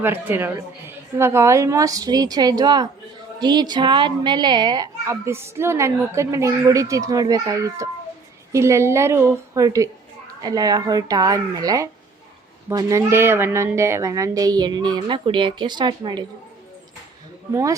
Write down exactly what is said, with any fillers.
ಬರ್ತಿರೋಳು. ಇವಾಗ almost reach ಆಯಿದ್ವಾ. Reach ಆದಮೇಲೆ ಆ ಬಿಸಿಲು ನನ್ನ ಮುಖದ ಮೇಲೆ ಹೆಂಗೆ ಹೊಡಿತಿತ್ತು ನೋಡಬೇಕಾಗಿತ್ತು. ಇಲ್ಲೆಲ್ಲರೂ ಹೊರಟ್ವಿ. ಎಲ್ಲ ಹೊರಟಾದ್ಮೇಲೆ ಒಂದೊಂದೇ ಒಂದೊಂದೇ ಒಂದೊಂದೇ ಎಳ್ನೀರನ್ನ ಕುಡಿಯೋಕ್ಕೆ ಸ್ಟಾರ್ಟ್ ಮಾಡಿದ್ವಿ. ಮೋಸ್ಟ್